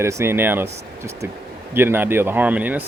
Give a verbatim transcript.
It's in now to, just to get an idea of the harmony. And it's